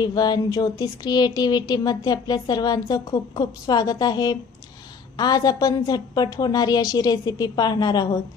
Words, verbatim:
Everyone, ज्योतिष creativity मध्ये आपल्या सर्वांचं खूप खूप स्वागत आहे। आज आपण झटपट होणारी अशी रेसिपी पाहणार आहोत।